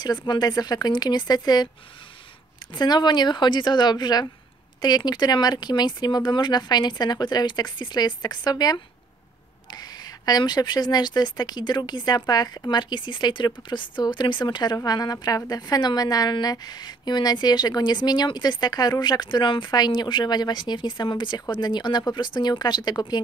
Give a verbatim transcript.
rozglądać za flakonikiem. Niestety cenowo nie wychodzi to dobrze. Tak jak niektóre marki mainstreamowe można w fajnych cenach utrafić, tak Sisley jest tak sobie. Ale muszę przyznać, że to jest taki drugi zapach marki Sisley, który po prostu, którym jestem oczarowana, naprawdę. Fenomenalny. Miejmy nadzieję, że go nie zmienią. I to jest taka róża, którą fajnie używać właśnie w niesamowicie chłodne dni. Ona po prostu nie ukaże tego piękna.